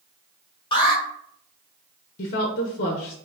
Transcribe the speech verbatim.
She felt the flush